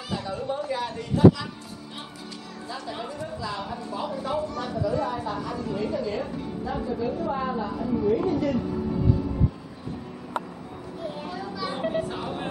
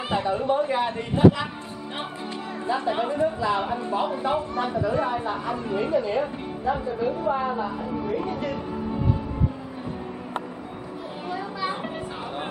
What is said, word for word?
Tài tử mới ra đi thách ách. Nam tài tử thứ nhất là anh Võ Văn Tốt, nam tài tử thứ hai là anh Nguyễn Văn Nghĩa, nam tài tử thứ ba là anh Nguyễn Văn Vinh.